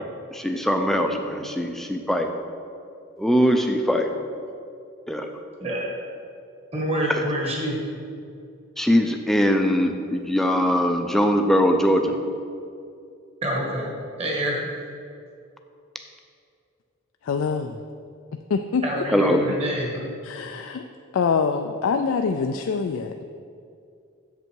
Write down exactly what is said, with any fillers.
She something else, man. She she fight. Ooh, she fight. Yeah. Yeah. Where where is she? She's in uh, Jonesboro, Georgia. Oh, okay. Hey, Eric. Hello. Hello. Oh, I'm not even sure yet.